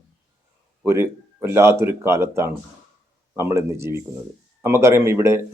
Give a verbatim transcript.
ഒരു വല്ലാത്തൊരു കാലത്താണ് നമ്മളിന്ന് ജീവിക്കുന്നത്. നമുക്കറിയാം, ഇവിടെ